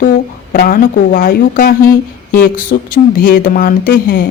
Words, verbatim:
तो प्राण को वायु का ही एक सूक्ष्म भेद मानते हैं।